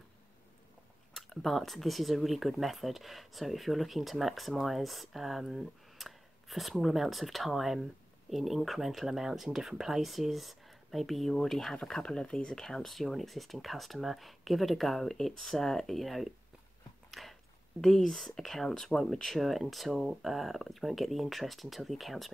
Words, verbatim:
but this is a really good method. So if you're looking to maximise um, for small amounts of time in incremental amounts in different places, maybe you already have a couple of these accounts, you're an existing customer, give it a go. It's, uh, you know, these accounts won't mature until, uh, you won't get the interest until the accounts